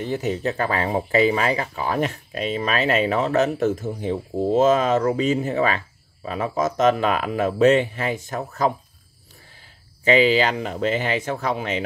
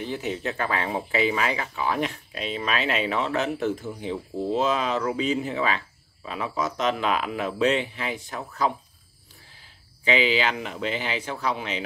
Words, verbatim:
Giới thiệu cho các bạn một cây máy cắt cỏ nha. Cây máy này nó đến từ thương hiệu của Robin nha các bạn, và nó có tên là N B hai sáu không. Cây N B hai sáu không này